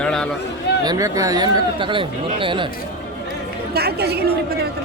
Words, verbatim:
ಎರಡು ಹಾಲು ಏನು ಬೇಕು ಏನು ಬೇಕು ತಗೊಳ್ಳಿ ನೂರು ರೂಪಾಯಿ ಏನು ಕಾಲು ಕೆ ಜಿಗೆ ನೂರ ಇಪ್ಪತ್ತೈದು